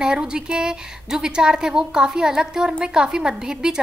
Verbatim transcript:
नेहरू जी के जो विचार थे वो काफ़ी अलग थे और उनमें काफ़ी मतभेद भी